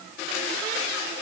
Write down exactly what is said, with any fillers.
(no speech)